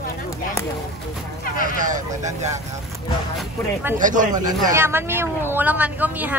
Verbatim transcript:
ใช่ใช่เหมือนนั้นยางครับไอ้ทนเหมือนนั้นยางเนี่ยมันมีหูแล้วมันก็มี